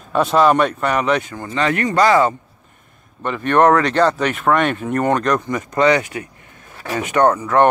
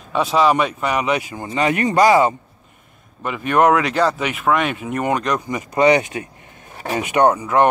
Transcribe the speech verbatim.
That's how I make foundation ones. Now you can buy them, but if you already got these frames and you want to go from this plastic and start and draw